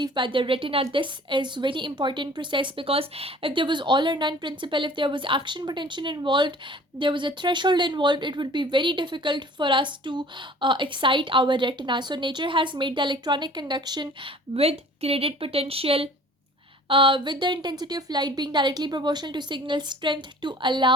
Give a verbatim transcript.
by the retina. This is very important process, because if there was all or none principle, if there was action potential involved, there was a threshold involved, it would be very difficult for us to uh, excite our retina. So nature has made the electronic conduction with graded potential uh, with the intensity of light being directly proportional to signal strength to allow